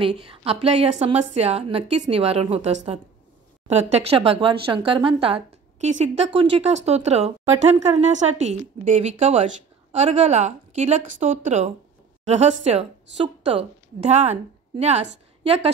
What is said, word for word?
आपल्या या समस्या नक्कीच निवारण होत असतात. प्रत्यक्ष भगवान शंकर म्हणतात की सिद्धकुंजिका स्तोत्र पठन करण्यासाठी देवी कवच, अर्गला, किलक स्तोत्र, रहस्य, सुक्त, ध्यान, न्यास या